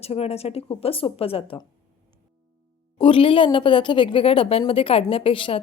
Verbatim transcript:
स्वच्छ करण्यासाठी खूपच सोपं जातं. उरलेले अन्नपदार्थ वेगवेगळ्या डब्यांमध्ये काढण्यापेक्षा